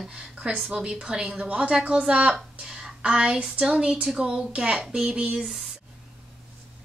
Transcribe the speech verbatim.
Chris will be putting the wall decals up. I still need to go get baby's